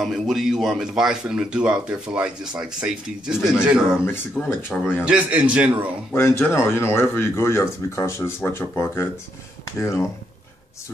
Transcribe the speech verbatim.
Um, and what do you um advise for them to do out there for like just like safety, just Even in like, general? Uh, Mexico, like traveling. Out. Just in general. Well, in general, you know, wherever you go, you have to be cautious. Watch your pocket. You know.